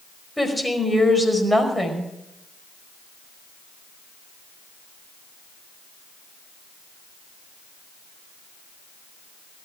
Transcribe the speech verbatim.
Fifteen years is nothing.